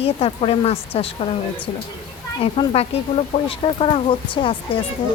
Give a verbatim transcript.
দিয়ে তারপরে মাছ চাষ করা হয়েছিল। এখন বাকিগুলো পরিষ্কার করা হচ্ছে আস্তে আস্তে।